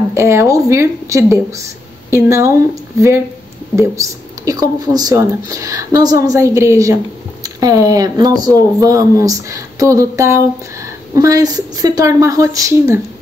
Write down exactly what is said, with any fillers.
é, ouvir de Deus e não ver Deus. E como funciona? Nós vamos à igreja, é, nós louvamos, tudo tal, mas se torna uma rotina.